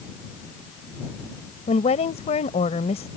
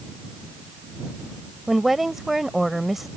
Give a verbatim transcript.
When weddings were in order, Missus